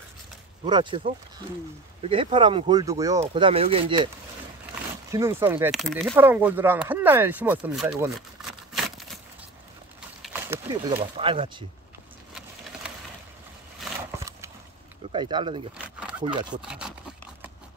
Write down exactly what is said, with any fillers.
노라채소. 음. 여기 해파라면 골드고요. 그 다음에 여기 이제 기능성 배추인데 해파라면 골드랑 한 날 심었습니다. 이거는 뿌리가 이거 봐, 빨갛지. 끝까지 자르는 게 보기가 좋다.